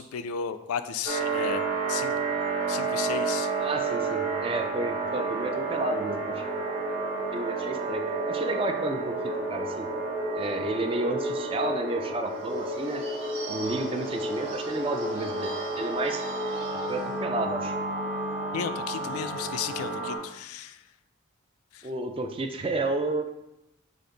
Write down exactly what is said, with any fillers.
superior quatro, cinco e seis. Ah, sim, sim. É, foi, foi o primeiro atropelado mesmo, acho. Eu achei estranho. Eu achei legal o Icônico Conflito, cara, assim. É, ele é meio antissocial, né? Meio xaropão, assim, né? Não liga, tem muito sentimento. Achei legal o desenvolvimento dele. Ele mais foi atropelado, acho. Quem é o Toquito mesmo? Esqueci quem é o Toquito. O Toquito é o...